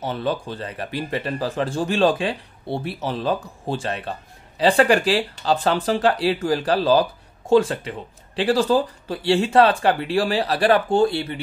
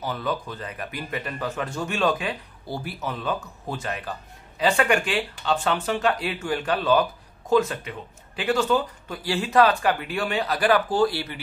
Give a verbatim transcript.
Unlock हो जाएगा। Pin pattern password जो भी लॉक है वो भी अनलॉक हो जाएगा। ऐसा करके आप सैमसंग का ए ट्वेल्व का लॉक खोल सकते हो। ठीक है दोस्तों, तो यही था आज का वीडियो में। अगर आपको ये वीडियो